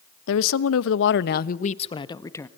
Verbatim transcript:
There is someone over the water now who weeps when I don't return.